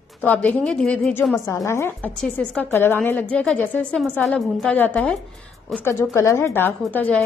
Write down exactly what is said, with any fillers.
तो आप देखेंगे धीरे धीरे जो मसाला है अच्छे से इसका कलर आने लग जाएगा। जैसे जैसे मसाला भूनता जाता है उसका जो कलर है डार्क होता जाएगा।